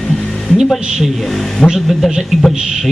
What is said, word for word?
небольшие, может быть даже и большие.